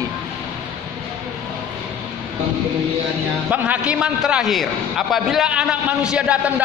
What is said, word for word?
Penghakiman terakhir, apabila anak manusia datang